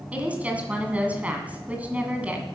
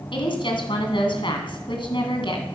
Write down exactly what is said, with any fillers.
It is just one of those facts which never get